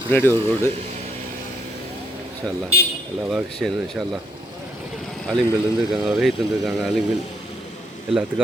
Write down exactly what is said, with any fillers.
பின்னாடி ஒரு ரோடு இன்ஷா அல்லாஹ் எல்லாம் வாக்கு செய்யணும் இன்ஷா அல்லாஹ். ஆலிம்கள் இருந்திருக்காங்க, வகை தந்திருக்காங்க ஆலிம்கள் எல்லாத்துக்கும்.